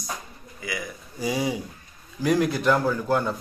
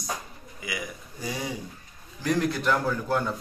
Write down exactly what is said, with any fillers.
Yeah. Eh. Mimi kitambo nilikuwa na